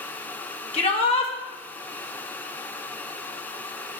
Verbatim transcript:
Get off!